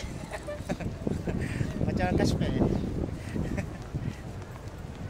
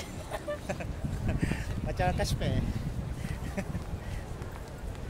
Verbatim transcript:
Pacaran Kasper.